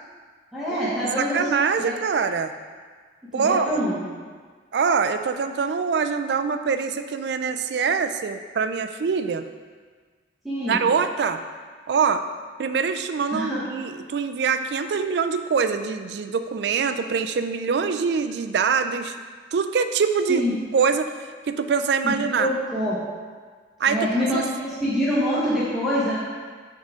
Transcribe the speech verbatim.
É, tá dando Sacanagem, certo. cara. E tu vê como? Pô, ó, eu tô tentando agendar uma perícia aqui no I N S S para minha filha. Sim. Garota, ó, primeiro eles te mandam e- tu enviar quinhentos milhões de coisas, de, de documento, preencher milhões de, de dados, tudo que é tipo de Sim. coisa que tu pensar e E de imaginar. cocô. Aí tu É, que nem pensa nós assim, pediram um monte de coisa.